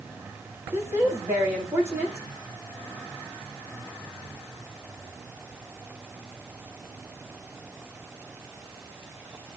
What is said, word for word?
This is very unfortunate.